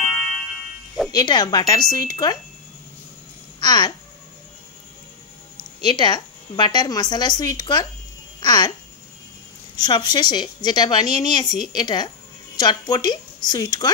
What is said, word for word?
এটা butter sweet corn আর এটা butter মশলা sweet corn আর সবশেষে যেটা বানিয়ে নিয়েছি এটা চটপটি সুইট কর্ন